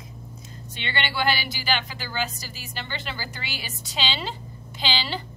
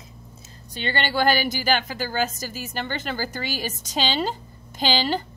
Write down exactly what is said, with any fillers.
So you're going to go ahead and do that for the rest of these numbers. Number three is ten, pin,